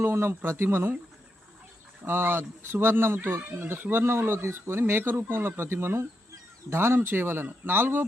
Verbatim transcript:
ఉన్న ప్రతిమను సువర్ణంతో అంటే సువర్ణంలో తీసుకొని మేక రూపంలో ప్రతిమను దానం చేయవలను. నాలుగో